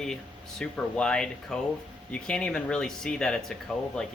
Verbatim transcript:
Super wide cove. You can't even really see that it's a cove. Like